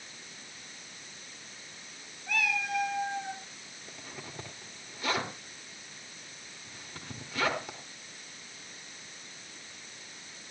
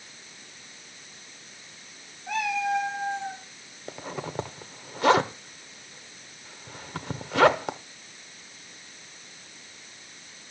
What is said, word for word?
(no speech)